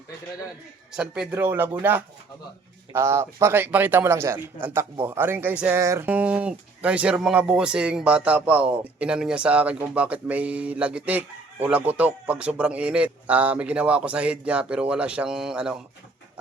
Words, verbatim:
Pedro doon. San Pedro, Laguna. Ah, uh, paki pakita mo lang sir, ang takbo. Aring kay sir, kay sir mga bossing, bata pa oh. Inano niya sa akin kung bakit may lagitik o lagutok pag sobrang init. Ah, uh, may ginawa ako sa head niya pero wala siyang ano,